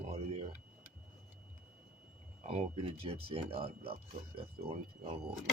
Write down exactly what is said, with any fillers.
Only there. I'm hoping the jet ain't all blocked up. That's the only thing I'm holding.